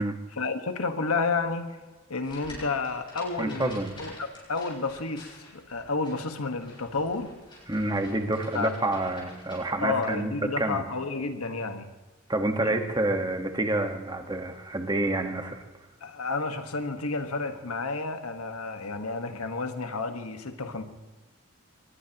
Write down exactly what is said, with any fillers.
مم. فالفكرة كلها يعني إن أنت أول منتظم. أول بصيص أول بصيص من التطور. مم، هيديك دفعة آه دفعة وحماس آه، إن أنت هيديك تكمل. دفعة قوية جدا يعني. طب وأنت لقيت آه، نتيجة بعد قد إيه يعني مثلا؟ أنا شخصيا النتيجة اللي فرقت معايا، أنا يعني أنا كان وزني حوالي ستة وخمسين